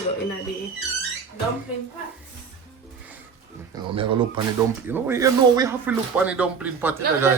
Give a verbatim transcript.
So in the dumpling pot. You know, me have a look on the dumpling. You know, you know we have to look on the dumpling pot, no, guys.